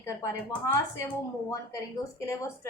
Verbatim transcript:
कर पा रहे, वहाँ से वो मूव ऑन करेंगे, उसके लिए वो